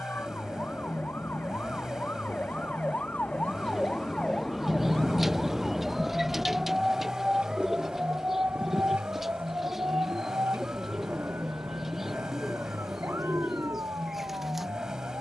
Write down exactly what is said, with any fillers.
(no speech)